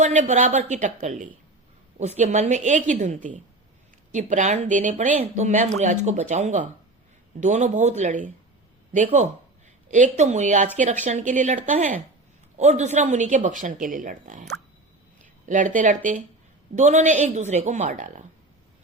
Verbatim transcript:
ने बराबर की टक्कर ली। उसके मन में एक ही धुन थी कि प्राण देने पड़े तो मैं मुनिराज को बचाऊंगा। दोनों बहुत लड़े। देखो, एक तो मुनिराज के रक्षण के लिए लड़ता है और दूसरा मुनि के भक्षण के लिए लड़ता है। लड़ते लड़ते दोनों ने एक दूसरे को मार डाला।